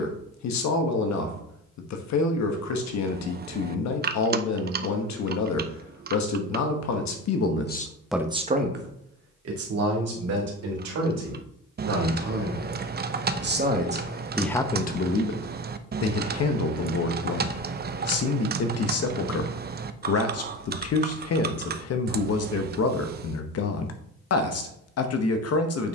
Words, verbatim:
He saw well enough that the failure of Christianity to unite all men one to another rested not upon its feebleness, but its strength. Its lines meant in eternity, not in time. Besides, he happened to believe it. They had handled the Lord well, seen the empty sepulchre, grasped the pierced hands of him who was their brother and their God. Last, after the occurrence of a